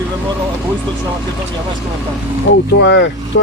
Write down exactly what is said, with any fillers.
Moral, ako istočná Makedonija, náš komentár. Oh, to je, to